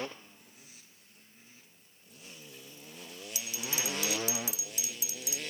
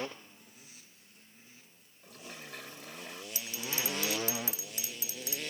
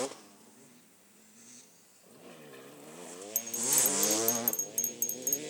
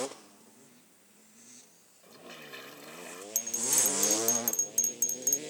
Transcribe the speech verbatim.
(no speech)